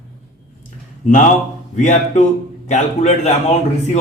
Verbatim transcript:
Now we have to calculate the amount received